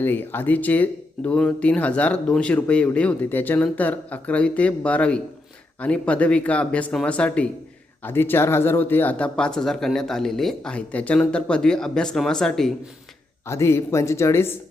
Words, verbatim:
आधीचे दोन तीन हजार दोनशे रुपये एवढे होते. त्याच्यानंतर अकरावी ते बारावी आणि पदविका अभ्यासक्रमासाठी आधी चार हजार होते, आता पाच हजार करण्यात आलेले आहेत. त्याच्यानंतर पदवी अभ्यासक्रमासाठी आधी पंचेचाळीस